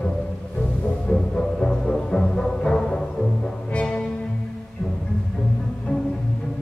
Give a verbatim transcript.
(no speech)